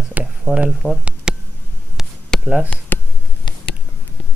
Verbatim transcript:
F four L four plus